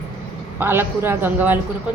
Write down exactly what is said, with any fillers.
పాలకూర, గంగవాల కూర